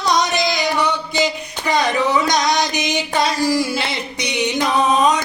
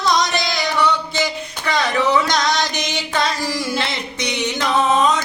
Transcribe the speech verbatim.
ಮೊರೆ ಹೊಕ್ಕೆ ಕರುಣದಿ ಕಣ್ಣೆತ್ತಿ ನೋಡ